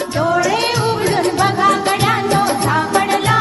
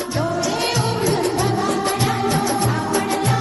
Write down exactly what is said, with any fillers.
डोळे